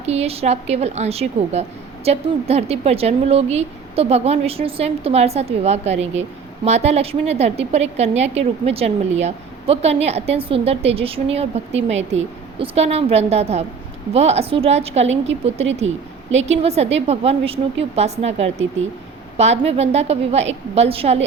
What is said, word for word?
कि ये श्राप केवल आंशिक होगा। जब तुम धरती पर जन्म लोगी तो भगवान विष्णु स्वयं तुम्हारे साथ विवाह करेंगे। माता लक्ष्मी ने धरती पर एक कन्या के रूप में जन्म लिया। वह कन्या अत्यंत सुंदर, तेजस्विनी और भक्तिमय थी। उसका नाम वृंदा था। वह असुरराज कलिंग की पुत्री थी, लेकिन वह सदैव भगवान विष्णु की उपासना करती थी। बाद में वृंदा का विवाह एक बलशाली